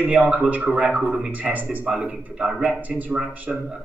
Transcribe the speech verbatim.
in the archaeological record, and we test this by looking for direct interaction,